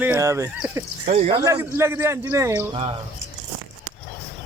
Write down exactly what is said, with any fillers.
ਸਹੀ ਗੱਲ ਲੱਗਦੇ ਅੰਜ ਨੇ। ਹਾਂ